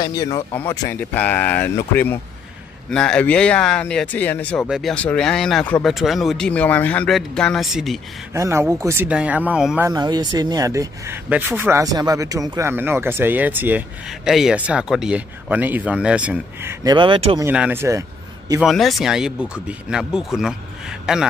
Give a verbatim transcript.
time you know omo trend pa no kremu na awie ya na yete ye ne se oba bia sori an na akrobeto na odi me o ma one hundred Ghana cedi na wo kosi dan ama o ma na o se ni ade but fufura asan ba betom kra me na o ka se ye tie eye sa akode one Yvonne Nelson na ba betom nyina ne se Yvonne Nelson aye book bi na book no na